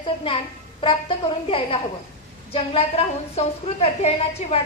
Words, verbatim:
ज्ञान प्राप्त करून घ्यायला हवं. जंगलात राहून संस्कृत अध्ययनाची वाट